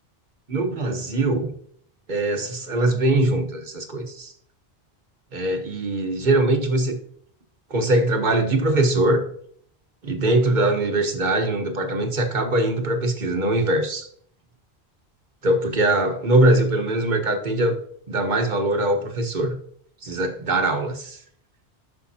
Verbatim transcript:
No Brasil, é, essas- elas vêm juntas, essas coisas. É, e geralmente você consegue trabalho de professor e dentro da universidade, no departamento, você acaba indo para pesquisa, não o inverso. Então, porque a, no Brasil, pelo menos, o mercado tende a dar mais valor ao professor, precisa dar aulas.